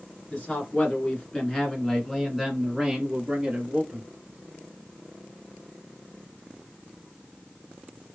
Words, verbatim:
this hot weather we've been having lately, and then the rain will bring it a whooping.